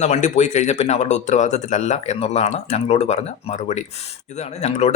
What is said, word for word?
വണ്ടി പോയി കഴിഞ്ഞാൽ പിന്നെ അവരുടെ ഉത്തരവാദിത്തത്തിലല്ല എന്നുള്ളതാണ് ഞങ്ങളോട് പറഞ്ഞ മറുപടി. ഇതാണ് ഞങ്ങളോട്